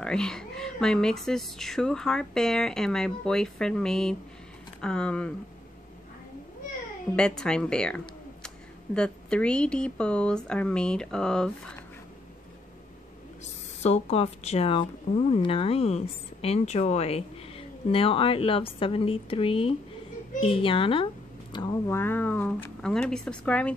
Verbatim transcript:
Sorry. My mix is True Heart Bear, and my boyfriend made um, Bedtime Bear. The three D bows are made of Soak Off Gel. Ooh, nice. Enjoy. Nail Art Love seventy-three. Iana. Oh, wow. I'm going to be subscribing